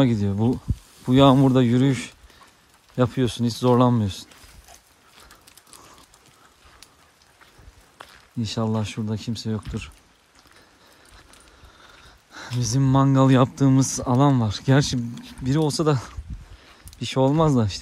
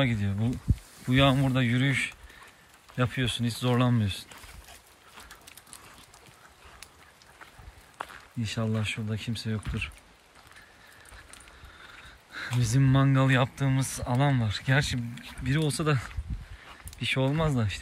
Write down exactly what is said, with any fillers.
gidiyor. Bu bu yağmurda yürüyüş yapıyorsun, hiç zorlanmıyorsun. İnşallah şurada kimse yoktur. Bizim mangal yaptığımız alan var. Gerçi biri olsa da bir şey olmaz da işte.